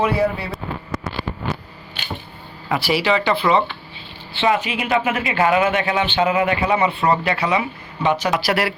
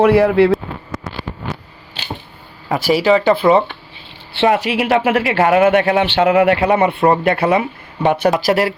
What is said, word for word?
ইয়ার baby. আচ্ছা, এটাও একটা ফ্রক। সো আজকে কিন্তু আপনাদেরকে ঘাড়ারা দেখালাম, সারারা দেখালাম আর ফ্রক দেখালাম বাচ্চা বাচ্চাদের